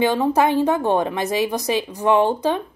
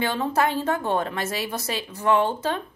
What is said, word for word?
meu não tá indo agora, mas aí você volta